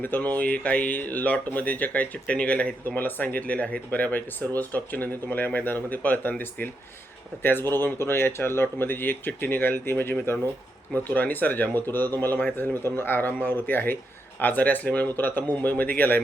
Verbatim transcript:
मित्रांनो हे काही लॉटमध्ये ज्या काही चिठ्ठ्या निघाल्या आहेत तुम्हाला सांगितलेल्या आहेत. बऱ्यापैकी सर्व स्टॉकची नंदी तुम्हाला या मैदानामध्ये पळताना दिसतील. त्याचबरोबर मित्रांनो याच्या लॉटमध्ये जी एक चिठ्ठी निघाली ती म्हणजे मित्रांनो मथुर आणि सर्जा. मथुरचा तुम्हाला माहीत असेल मित्रांनो आराम मारुती आहे, आजारी असल्यामुळे मथुर आता मुंबईमध्ये गेला आहे.